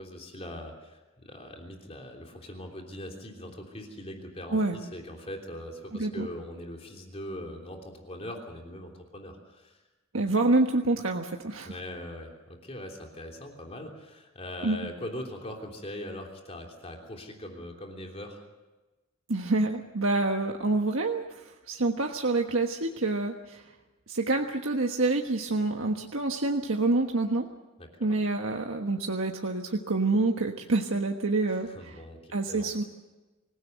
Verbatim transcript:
Aussi la la limite la le fonctionnement un peu dynastique des entreprises qui lèguent de père en Ouais. fils et qu'en fait, heu, c'est pas parce Complètement. qu'on est le fils de, heu, grand entrepreneur qu'on est nous-mêmes entrepreneurs. Et voire même tout le contraire, en fait, hein. Ouais, ouais, ouais. OK, ouais, c'est intéressant, pas mal. Mmh. Heu, quoi d'autre encore comme série alors qui t'a qui t'a accroché comme, heu, comme never? Bah, en vrai, si on part sur les classiques, heu, c'est quand même plutôt des séries qui sont un petit peu anciennes, qui remontent maintenant. D'accord. Mais, heu, donc ça va être des trucs comme Monk qui passent à la télé, heu, Monk, assez excellent. sou